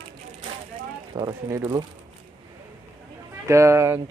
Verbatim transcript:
Taruh sini dulu. Dan